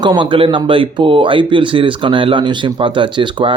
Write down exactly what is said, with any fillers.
மக்களே நம்ம இப்போது ஐபிஎல் சீரீஸ்க்கான எல்லா நியூஸையும் பார்த்தாச்சு. ஸ்குவாட்